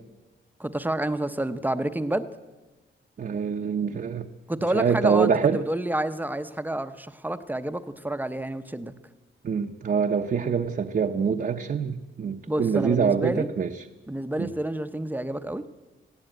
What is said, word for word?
كنت اشرح لك اي مسلسل بتاع بريكنج باد. آه، كنت مش اقول لك عارف، حاجه، طب اه هو ده انت كنت حلو؟ بتقول لي عايز عايز حاجه ارشحها لك تعجبك وتتفرج عليها يعني وتشدك. مم. اه لو في حاجة مثلا فيها غموض أكشن تكون بص انا لذيذة بالنسبه لي وعجبتك ماشي. بالنسبه لي مم. سترينجر ثينجز يعجبك قوي.